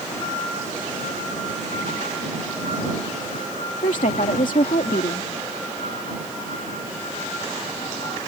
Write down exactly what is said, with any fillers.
First I thought it was her heart beating.